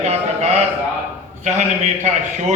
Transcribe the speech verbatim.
प्रकाश सहन में था शोर।